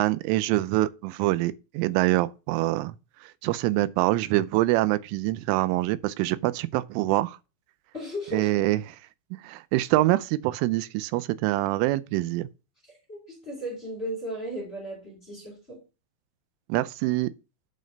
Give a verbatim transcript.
et je veux voler. Et d'ailleurs, euh, sur ces belles paroles, je vais voler à ma cuisine faire à manger parce que j'ai pas de super pouvoir. Et, et je te remercie pour cette discussion, c'était un réel plaisir. Je te souhaite une bonne soirée et bon appétit surtout. Merci.